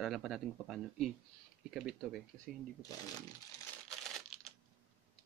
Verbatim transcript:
alam pa natin kung paano i- ikabit to eh. Kasi hindi ko pa alam.